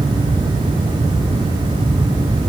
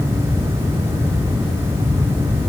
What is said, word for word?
(no speech)